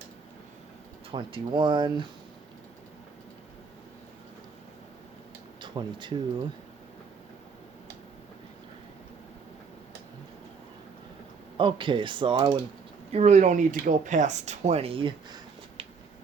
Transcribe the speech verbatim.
twenty-one, twenty-two, okay, so I would, you really don't need to go past twenty.